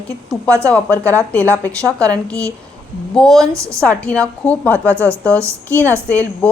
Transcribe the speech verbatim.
की तुपाचा वापर करा तेलापेक्षा, कारण की बोन्ससाठी ना खूप महत्त्वाचं असतं. स्किन असेल, बोन